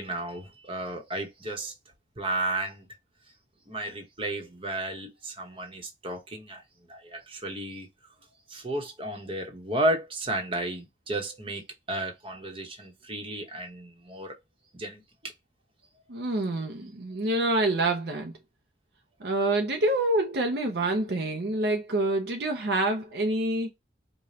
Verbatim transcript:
Now, uh, I just planned my reply while someone is talking, and I actually forced on their words, and I just make a conversation freely and more genetic. Hmm. You know, I love that. Uh, did you tell me one thing? Like, uh, did you have any?